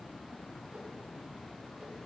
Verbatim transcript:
(no speech)